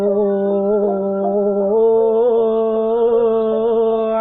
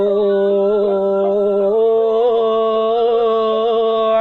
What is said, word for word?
Oh